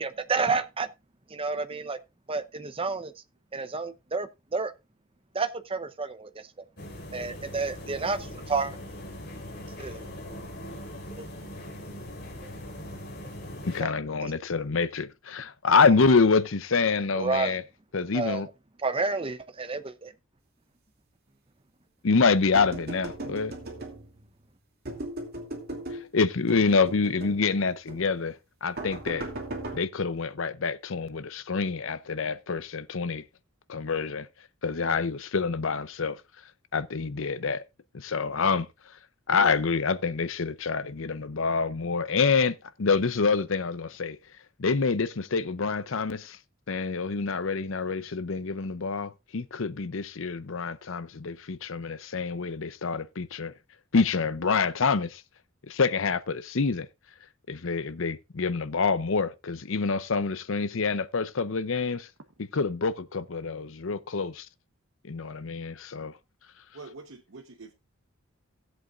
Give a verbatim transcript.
you know, da, da, da, da, you know what I mean? Like, but in the zone, it's in a zone. They're they're that's what Trevor's struggling with yesterday, and, and the the announcers were talking too. You're kind of going into the matrix. I agree with what you're saying, though, right. man. Because even uh, primarily, and it was. You might be out of it now. Go ahead. If you know, if you if you getting that together, I think that they could have went right back to him with a screen after that first and twenty conversion, because how he was feeling about himself after he did that. So um, I agree. I think they should have tried to get him the ball more. And though this is the other thing I was gonna say, they made this mistake with Brian Thomas, saying, "Oh, he was not ready. He not ready. Should have been giving him the ball." He could be this year's Brian Thomas if they feature him in the same way that they started featuring featuring Brian Thomas the second half of the season. If they if they give him the ball more, because even on some of the screens he had in the first couple of games, he could have broke a couple of those real close. You know what I mean? So what what you what you if